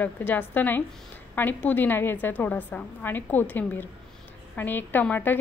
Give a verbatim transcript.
जास्त नाही, आणि पुदिना घ्यायचा आहे थोडासा, आणि कोथिंबीर, आणि एक टमाटर